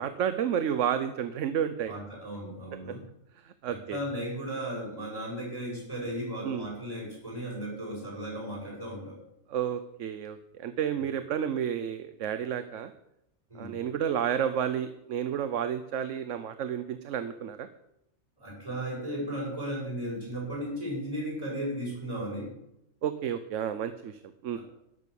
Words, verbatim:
మాట్లాడటం మరియు వాదించడం రెండు ఉంటాయి. మాట అవును. అవును. ఓకే. అట్లా నేను గూడా మా నాన్న దగ్గర ఇన్‌స్పైర్ అయ్యి వాళ్ళ హ్మ్. మాటలు నేర్చుకొని అందరితో సరదాగా మాట్లాడుతా ఉంటా. ఓకే. ఓకే. అంటే మీరెప్పుడైనా మీ డ్యాడీ లాగా ఆహ్, హ్మ్. నేను కూడా లాయర్ అవ్వాలి, నేను కూడా వాదించాలి, నా మాటలు వినిపించాలి అనుకున్నారా? అట్లా అయితే ఎప్పుడు అనుకోలేదండి. నేను చిన్నప్పటి నుంచి ఇంజినీరింగ్ కరియర్ తీసుకుందామని. ఓకే. ఓకే. ఆ! మంచి విషయం. హ్మ్.